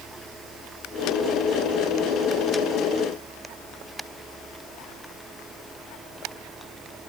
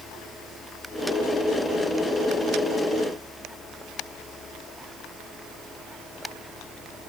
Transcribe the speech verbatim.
(no speech)